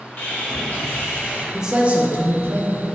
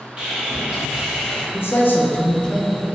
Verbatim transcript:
Precisely to defend